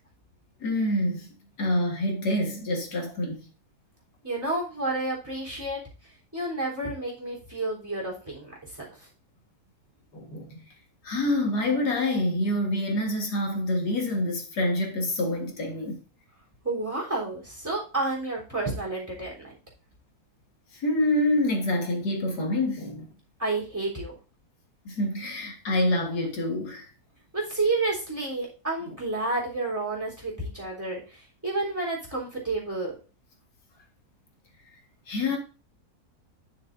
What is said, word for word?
Mm, uh, it is, just trust me. You know what I appreciate? You never make me feel weird of being myself. Why would I? Your weirdness is half of the reason this friendship is so entertaining. Wow, so I'm your personal entertainment. Hmm, exactly. Keep performing. I hate you. I love you too. But seriously, I'm glad we're honest with each other, even when it's comfortable. Yeah,